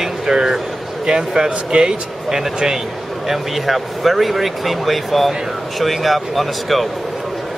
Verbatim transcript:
The GAN FET's gate and the chain, and we have very very clean waveform showing up on the scope.